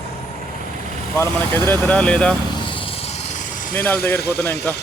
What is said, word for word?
వాళ్ళు మనకు ఎదురెదురా లేదా నేను వాళ్ళ దగ్గరికి పోతున్నా ఇంకా